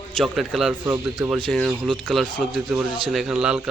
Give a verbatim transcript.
chocolate colour frock দেখতে পাচ্ছেন, হলুদ কালার ফ্রক দেখতে পাচ্ছেন, এখানে লাল